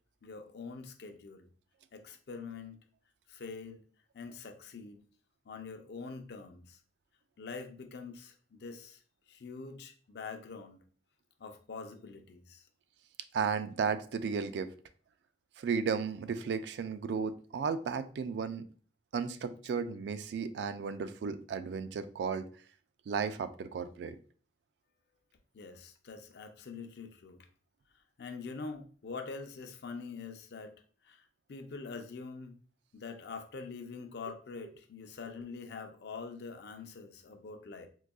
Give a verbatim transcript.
your own schedule, experiment, fail, and succeed on your own terms. Life becomes this huge background of possibilities. And that's the real gift. Freedom, reflection, growth, all packed in one unstructured, messy, and wonderful adventure called life after corporate. Yes, that's absolutely true. And you know what else is funny is that people assume that after leaving corporate, you suddenly have all the answers about life.